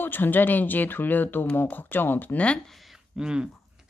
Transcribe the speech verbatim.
전자레인지에 돌려도 뭐 걱정 없는 음,